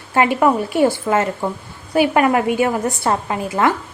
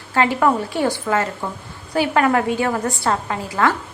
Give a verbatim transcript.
கண்டிப்பாக உங்களுக்கு யூஸ்ஃபுல்லாக இருக்கும். ஸோ இப்போ நம்ம வீடியோ வந்து ஸ்டார்ட் பண்ணிடலாம்.